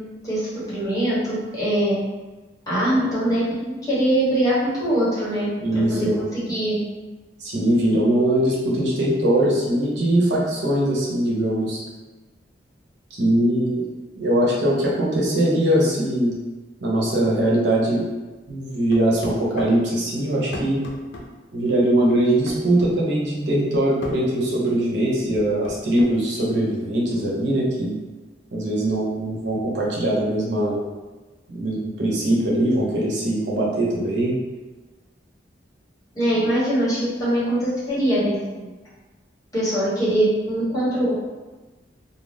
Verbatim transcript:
ter suprimento, eh, arma, então nem querer brigar contra o outro, né, pra poder Isso. conseguir. Sim, virou uma disputa de território, assim, e de facções, assim, digamos, que eu acho que é o que aconteceria se na nossa realidade virasse um apocalipse, assim, eu acho que viraria uma grande disputa também de território entre os sobreviventes e as tribos de sobreviventes ali, né, que às vezes não, não vão compartilhar da mesma, do mesmo princípio ali, vão querer se combater também. É, imagino, acho que isso também aconteceria, né, se o pessoal ia querer um contra o outro.